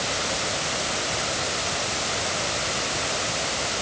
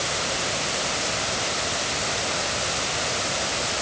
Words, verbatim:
(no speech)